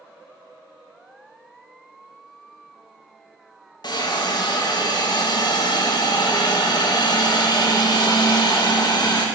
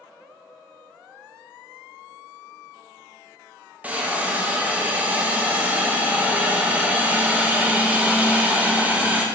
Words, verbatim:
(no speech)